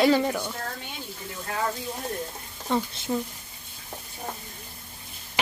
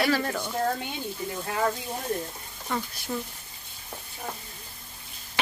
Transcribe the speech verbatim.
in the middle. You can stir them in. You can do however you want to do it. Oh, smooth.